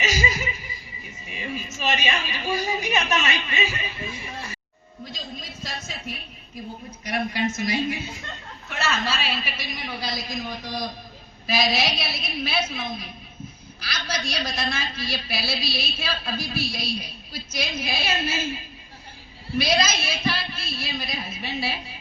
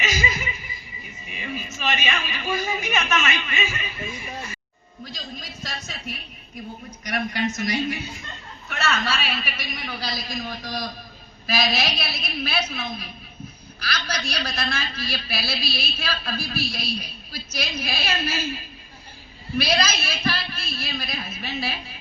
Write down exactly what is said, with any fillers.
इसलिए सॉरी यार, मुझे बोलना नहीं आता माइक पे। मुझे उम्मीद सर से थी कि वो कुछ कर्म कांड सुनाएंगे, थोड़ा हमारा एंटरटेनमेंट होगा, लेकिन वो तो रह गया। लेकिन मैं सुनाऊंगी। आप बात ये बताना कि ये पहले भी यही थे और अभी भी यही है, कुछ चेंज है या नहीं। मेरा ये था कि ये मेरे हस्बैंड है,